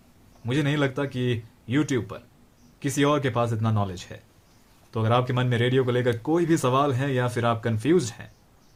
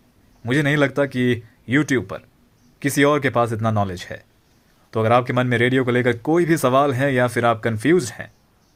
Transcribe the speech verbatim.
मुझे नहीं लगता कि यूट्यूब पर किसी और के पास इतना नॉलेज है। तो अगर आपके मन में रेडियो को लेकर कोई भी सवाल है या फिर आप कंफ्यूज हैं